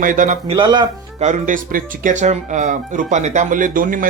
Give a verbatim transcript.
मैदानात मिळाला का अरुण देशप्रे चिक्याच्या रूपाने, त्यामुळे दोन्ही